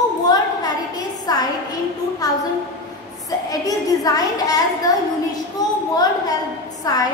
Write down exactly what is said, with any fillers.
World Heritage Site in two thousand. It is designed as the UNESCO World Health Site.